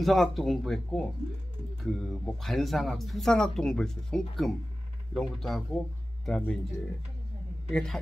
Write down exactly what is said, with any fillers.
분성학도 공부했고 그 뭐 관상학, 수상학도 공부했어요. 손금 이런 것도 하고 그다음에 이제 이게 다